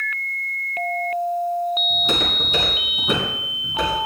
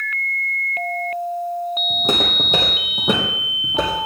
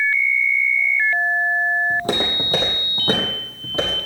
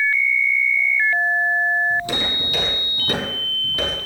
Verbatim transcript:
(no speech)